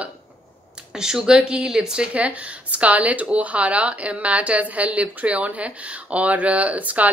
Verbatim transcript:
sugar की ही lipstick है, Scarlett ओहारा mat as hell lip crayon है और स्कारलेट